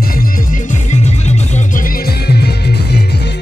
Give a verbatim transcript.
(no speech)